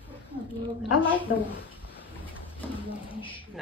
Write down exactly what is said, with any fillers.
I like the one.